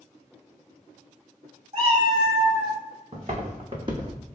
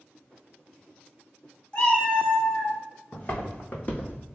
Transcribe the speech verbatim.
(no speech)